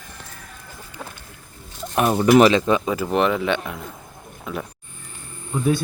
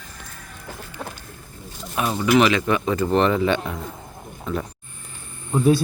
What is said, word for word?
അവിടെ മുലയൊക്കെ ഒരുപോലെയല്ല ആണ് അല്ല